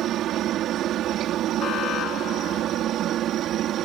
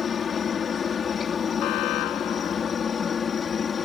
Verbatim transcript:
(no speech)